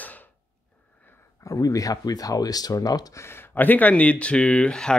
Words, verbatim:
I'm really happy with how this turned out. I think I need to hack